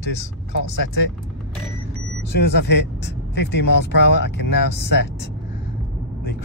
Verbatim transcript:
Notice, can't set it. As soon as I've hit fifteen miles per hour, I can now set the